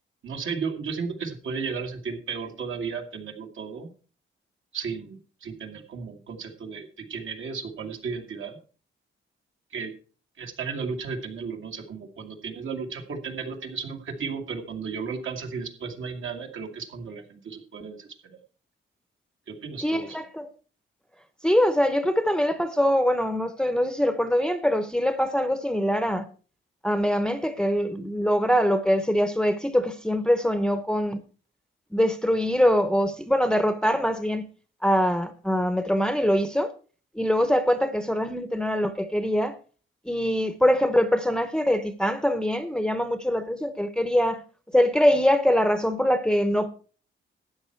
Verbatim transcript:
No sé, yo, yo siento que se puede llegar a sentir peor todavía tenerlo todo sin, sin tener como un concepto de, de quién eres o cuál es tu identidad, que, que estar en la lucha de tenerlo, ¿no? O sea, como cuando tienes la lucha por tenerlo, tienes un objetivo, pero cuando ya lo alcanzas y después no hay nada, creo que es cuando la gente se puede desesperar. ¿Qué opinas Sí, tú de eso? exacto. Sí, o sea, yo creo que también le pasó, bueno, no estoy, no sé si recuerdo bien, pero sí le pasa algo similar a, a Megamente, que él logra lo que él sería su éxito, que siempre soñó con destruir o, o sí- bueno, derrotar más bien a, a Metroman y lo hizo. Y luego se da cuenta que eso realmente no era lo que quería. Y, por ejemplo, el personaje de Titán también me llama mucho la atención, que él quería, o sea, él creía que la razón por la que no